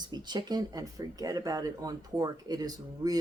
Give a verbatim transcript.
be chicken and forget about it on pork. It is really